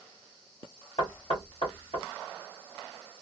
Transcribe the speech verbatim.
(no speech)